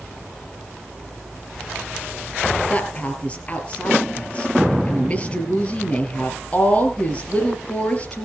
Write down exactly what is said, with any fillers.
That path is outside of us, and Mister Woozy may have all his little forest to